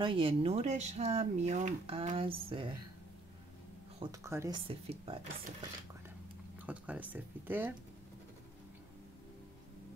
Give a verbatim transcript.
برای نورش هم میام از خودکار سفید باید استفاده کنم. خودکار سفیده